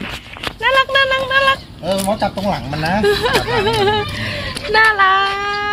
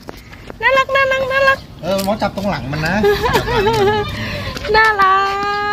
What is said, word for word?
น่ารักน่ารักน่ารักเออมอสจับตรงหลังมันนะน่ารัก